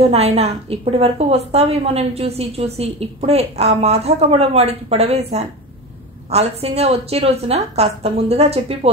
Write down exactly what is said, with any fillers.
నాయనా, ఇప్పటి వరకు వస్తావేమోనని చూసి చూసి ఇప్పుడే ఆ మాధా కమలం వాడికి పడవేశాను. ఆలస్యంగా వచ్చే రోజున కాస్త ముందుగా చెప్పిపో